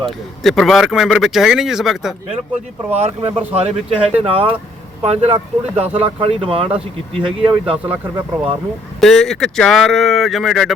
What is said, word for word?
ਤੇ ਪਰਿਵਾਰਕ ਮੈਂਬਰ ਵਿੱਚ ਹੈਗੇ ਨਹੀਂ ਜੀ ਇਸ ਵਕਤ? ਬਿਲਕੁਲ ਜੀ, ਪਰਿਵਾਰਕ ਮੈਂਬਰ ਸਾਰੇ ਵਿੱਚ ਹੈਗੇ ਨਾਲ। ਪੰਜ ਲੱਖ ਤੋਂ ਦਸ ਲੱਖ ਵਾਲੀ ਡਿਮਾਂਡ ਅਸੀਂ ਕੀਤੀ ਹੈਗੀ ਆ ਵੀ ਦਸ ਲੱਖ ਰੁਪਏ ਪਰਿਵਾਰ ਨੂੰ। ਤੇ ਇੱਕ ਚਾਰ ਜਿਵੇਂ ਡੈਡ